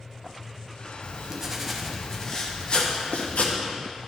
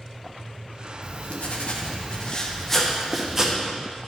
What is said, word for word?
(no speech)